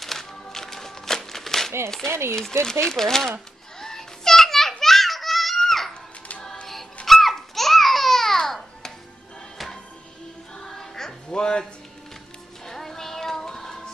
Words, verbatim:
Man, Santa used good paper, huh? What?